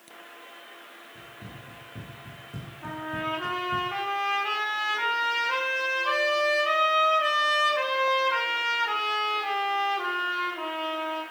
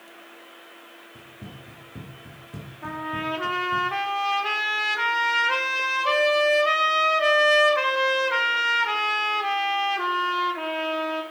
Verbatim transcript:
(no speech)